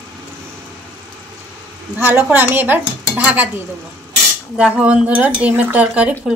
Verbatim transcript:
ভালো করে আমি এবার ঢাকা দিয়ে দেবো। দেখো বন্ধুরা, ডিমের তরকারি ফুল